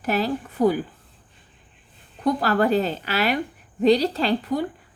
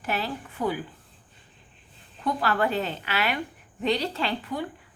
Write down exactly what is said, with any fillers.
Thankful. खूप आभारी आहे. I am very thankful